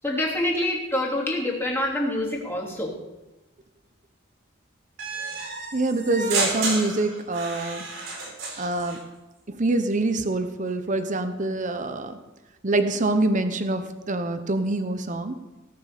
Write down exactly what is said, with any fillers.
So definitely it to- totally depend on the music also. Yeah, because uh, some music uh, uh, it feels really soulful. For example, uh, like the song you mentioned of the Tum Hi Ho song.